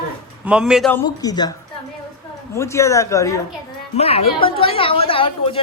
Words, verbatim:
mummy તો મૂકી જા હું ચેદા કર્યો મારું પણ જોઈ આવો તો ટોચે